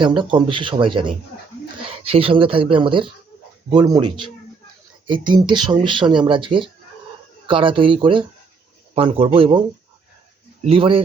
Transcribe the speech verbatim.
আমরা কম বেশি সবাই জানি। সেই সঙ্গে থাকবে আমাদের গোলমরিচ। এই তিনটের সংমিশ্রণে আমরা আজকের কাড়া তৈরি করে পান করব এবং লিভারের